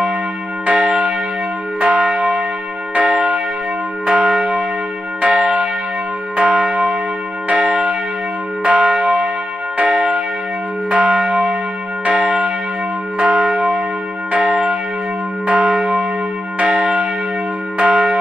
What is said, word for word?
(no speech)